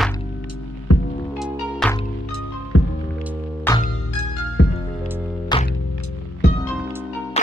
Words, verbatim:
(no speech)